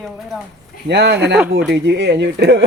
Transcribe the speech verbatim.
Ya, karena aku di J E nyu